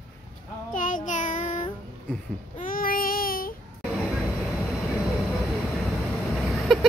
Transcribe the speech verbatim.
짜잔. 음.